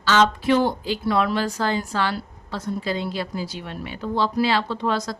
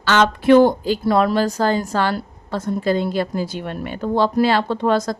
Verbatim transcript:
आप क्यों एक नॉर्मल सा इंसान पसंद करेंगे अपने जीवन में? तो वो अपने आप को थोड़ा-सा